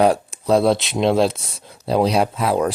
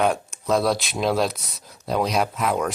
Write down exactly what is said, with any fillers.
Let, let you know that's that we have powers.